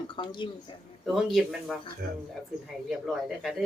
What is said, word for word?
ของยิ้มจ้ะตัวของยิ้มมันบ่เอาขึ้นให้เรียบร้อยแล้วก็